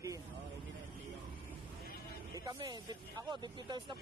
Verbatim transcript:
Oh, eighteen. Eh kami, dip, ako, fifty times na